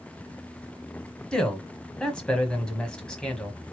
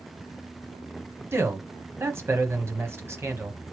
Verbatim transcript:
Still, that's better than a domestic scandal.